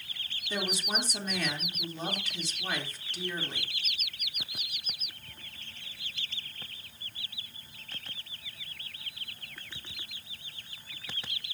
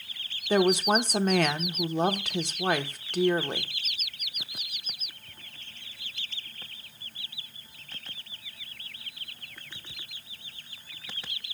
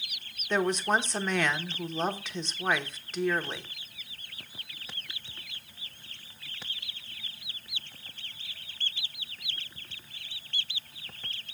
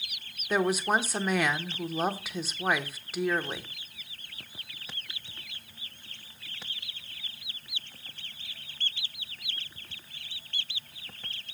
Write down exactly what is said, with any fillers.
There was once a man who loved his wife dearly.